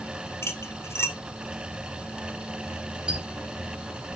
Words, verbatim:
(no speech)